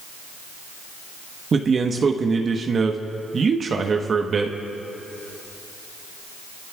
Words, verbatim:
with the unspoken addition of, "You try her for a bit."